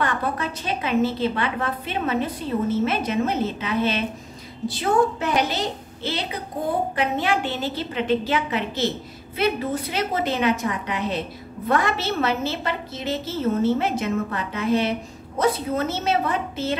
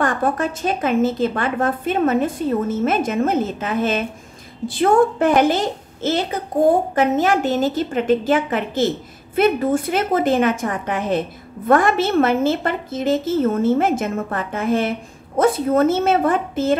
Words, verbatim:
पापों का क्षय करने के बाद वह फिर मनुष्य योनि में जन्म लेता है। जो पहले एक को कन्या देने की प्रतिज्ञा करके फिर दूसरे को देना चाहता है, वह भी मरने पर कीड़े की योनि में जन्म पाता है। उस योनि में वह तेरह